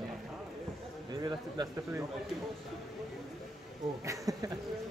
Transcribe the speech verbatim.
Devi la, la stessa di... Oh.